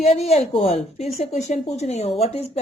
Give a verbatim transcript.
Theory alcohol. फिर से question पूछ रही हूँ, व्हाट इज